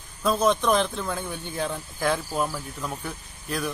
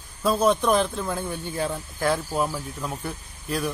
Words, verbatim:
നമുക്ക് എത്ര ഉയരത്തിലും വേണമെങ്കിൽ വലിഞ്ഞ് കയറാൻ കയറി പോകാൻ വേണ്ടിയിട്ട് നമുക്ക് ഏത്